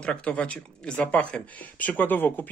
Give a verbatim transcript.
traktować zapachem. Przykładowo kupi